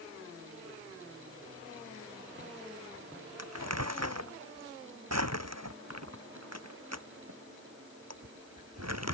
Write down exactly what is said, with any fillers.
(no speech)